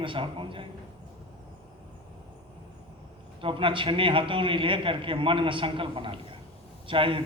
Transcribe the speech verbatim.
शहर पहुंच जाएंगे। तो अपना छन्नी हाथों में ले करके मन में संकल्प बना लिया, चाहे